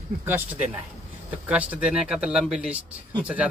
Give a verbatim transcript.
कष्ट देना है, तो कष्ट देने का तो लंबी लिस्ट हमसे ज्यादा